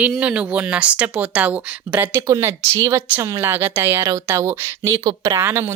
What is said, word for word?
నిన్ను నువ్వు నష్టపోతావు, బ్రతికున్న జీవచ్చంలాగా తయారవుతావు. నీకు ప్రాణం